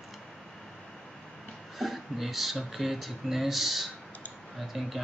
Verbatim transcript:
this okay thickness I think